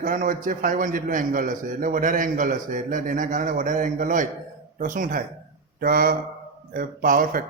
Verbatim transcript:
ત્રણ વચ્ચે five one જેટલું એંગલ હશે એટલે વધારે એંગલ હશે એટલે તેના કારણે વધારે એંગલ હોય તો શું થાય તો પાવર ફેક્ટર